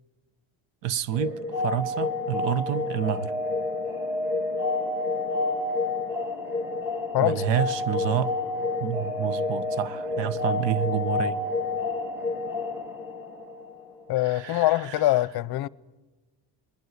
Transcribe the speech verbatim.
السويد، فرنسا، الأردن، المغرب. فرنسا. ملهاش نظام. مظبوط صح، هي أصلا إيه جمهورية. آه في معركة كده كان بين